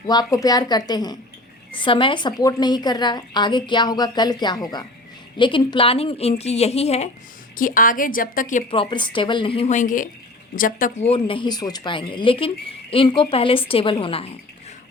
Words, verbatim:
वो आपको प्यार करते हैं, समय सपोर्ट नहीं कर रहा है, आगे क्या होगा, कल क्या होगा। लेकिन प्लानिंग इनकी यही है कि आगे जब तक ये प्रॉपर स्टेबल नहीं होंगे जब तक वो नहीं सोच पाएंगे। लेकिन इनको पहले स्टेबल होना है।